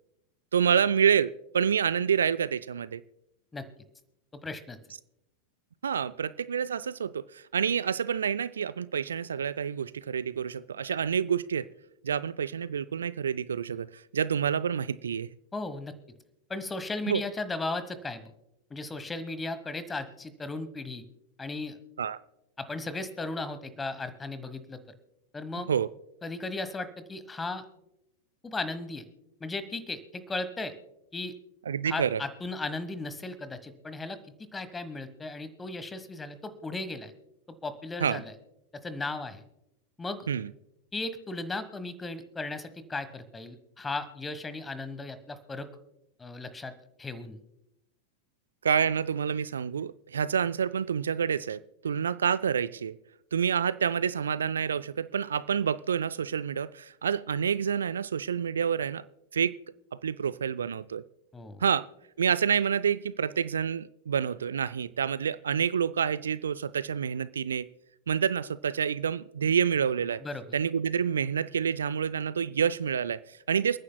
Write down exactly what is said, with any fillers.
तो मला मिळेल, पण मी आनंदी राहील का त्याच्यामध्ये? नक्कीच. तो प्रश्नच आहे. हां, प्रत्येक वेळेस असंच होतं आणि असं पण नाही ना, की आपण पैशाने सगळ्या काही गोष्टी खरेदी करू शकतो. अशा अनेक गोष्टी आहेत, ज्या आपण पैशाने बिलकुल नाही खरेदी करू शकत, ज्या तुम्हाला पण माहिती आहे. हो, नक्कीच. पण सोशल हो. मीडियाच्या दबावाचं काय मग? म्हणजे सोशल मीडियाकडेच आजची तरुण पिढी आणि हां. आपण सगळेच तरुण आहोत एका अर्थाने बघितलं तर. तर मग हो. कधी-कधी असं वाटतं, की हा खूप आनंदी आहे. म्हणजे ठीक आहे, हे कळतंय, की अगदी हा खरं. आतून आनंदी नसेल कदाचित, पण ह्याला किती काय-काय मिळतंय आणि तो यशस्वी झालाय, तो पुढे गेलाय, तो पॉप्युलर हां. झालाय, त्याचं नाव आहे. मग हं. ही एक तुलना कमी कर करण्यासाठी काय करता येईल? हा यश आणि आनंद यातला फरक अ, लक्षात ठेवून. काय आहे ना तुम्हाला मी सांगू, ह्याचा आन्सर पण तुमच्याकडेच आहे. तुलना का करायची आहे? तुम्ही आहात त्यामध्ये समाधान नाही राहू शकत. पण आपण बघतोय ना सोशल मीडियावर, आज अनेक जण आहे ना सोशल मीडियावर आहे ना, फेक आपली प्रोफाईल बनवतोय. हो. हां, मी असं नाही म्हणत आहे की प्रत्येक जण बनवतोय. नाही, त्यामधले अनेक लोकं आहेत जे तो स्वतःच्या मेहनतीने म्हणतात ना, स्वतःच्या एकदम ध्येय मिळवलेलं आहे. बरोबर. त्यांनी कुठेतरी मेहनत केली ज्यामुळे त्यांना तो यश मिळाला आणि ते